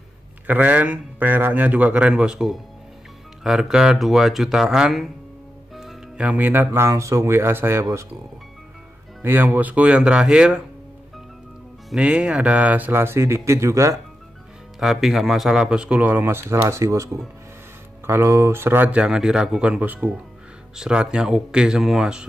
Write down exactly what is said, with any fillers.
Keren, peraknya juga keren bosku. Harga dua jutaan. Yang minat langsung W A saya bosku. Ini yang bosku yang terakhir. Nih ada selasi dikit juga, tapi nggak masalah bosku loh kalau masih selasi bosku. Kalau serat jangan diragukan bosku. Seratnya oke semua.